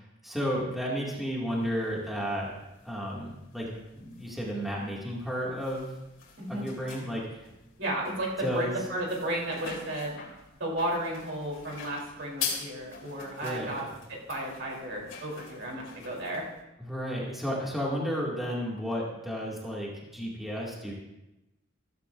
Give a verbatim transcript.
So that makes me wonder that, um, like you say, the map making part of of your Mhm. brain, like Yeah, it's like the br the does part of the brain that would've said, "The watering hole from last spring was here," or, "I right, got bit by a tiger over here, I'm not gonna go there." right. So I so I wonder then what does like G P S do